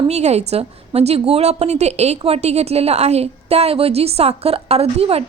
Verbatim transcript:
कमी घ्यायचं. म्हणजे गूळ आपण इथे एक वाटी घेतलेला आहे त्याऐवजी साखर अर्धी वाटी